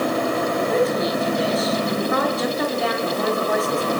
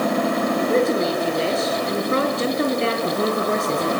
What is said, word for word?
Certainly, if you wish, and the frog jumped on the back of one of the horses and